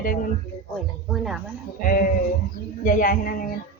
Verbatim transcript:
ได้เงินโอ้ยโอ้ยหนามันเออใหญ่ๆให้นั่นเงิน